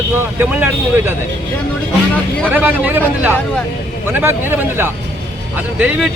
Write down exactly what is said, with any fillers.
ತಮಿಳ್ನಾಡು ಮುಗಿತದೆ, ಕೊನೆ ಭಾಗ ನೀರೇ ಬಂದಿಲ್ಲ, ಕೊನೆ ಭಾಗ ನೀರೇ ಬಂದಿಲ್ಲ. ಅದನ್ನು ದಯವಿಟ್ಟು